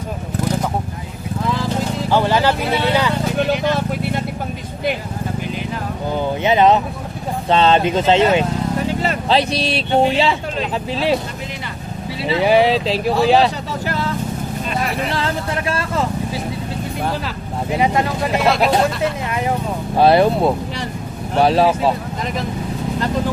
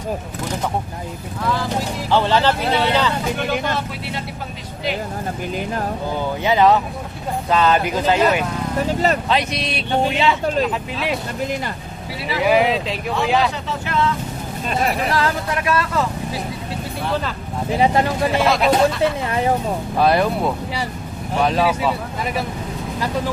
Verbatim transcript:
Gulat ako. Ah, pwede. Ah, wala na, pinili na. Pinili na, pwede natin pang display. Nabili na, oh. Oh, yan oh. Sabi ko sa iyo eh. Ay, si Kuya, nakabili. Nabili na. Eh, thank you Kuya. Shoutout siya ah. Inunahan mo talaga ako. Bitbitin ko na. Tinatanong ko na yung kuntin eh, ayaw mo. Ayaw mo? Yan. Bala ka. Talagang natunog.